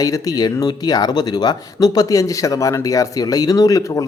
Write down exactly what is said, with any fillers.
ആയിരത്തി എണ്ണൂറ്റി അറുപത് രൂപ. മുപ്പത്തിയഞ്ച് ശതമാനം ഡി ആർ സി ഉള്ള ഇരുന്നൂറ് ലിറ്റർ